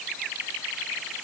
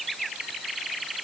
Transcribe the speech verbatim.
(no speech)